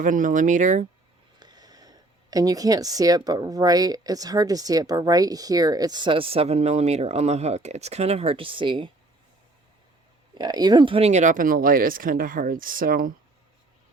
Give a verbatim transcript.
seven millimeter. And you can't see it, but right, it's hard to see it, but right here it says seven millimeter on the hook. It's kind of hard to see. Yeah, even putting it up in the light is kind of hard, so